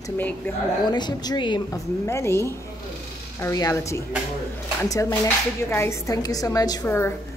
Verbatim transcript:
to make the home ownership dream of many a reality. Until my next video, guys, thank you so much for